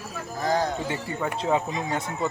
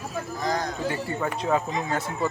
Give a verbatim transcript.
তো দেখতেই পাচ্ছ এখনো মেশিন